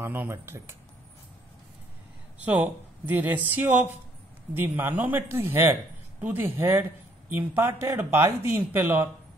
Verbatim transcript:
manometric. So the ratio of the manometric head to the head imparted by the impeller